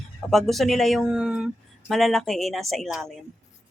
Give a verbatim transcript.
Kapag gusto nila yung malalaki, eh, nasa ilalim.